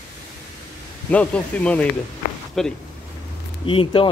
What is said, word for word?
Não, tô filmando ainda. Espera aí. E então